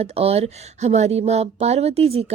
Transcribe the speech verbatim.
और हमारी माँ पार्वती जी का